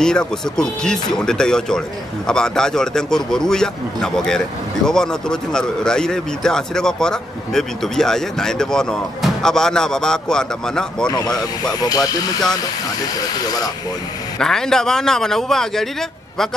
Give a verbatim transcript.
Ira ko sekuru kisi ondete yo chole aba da chole ten koru boruya na bogere bigo bono tro chingaro raire bite asire ko kora ne binto biaye na ende bono aba na baba ko andamana bono bwa teme chando na de yo bara konyi na enda bana bana ubagerire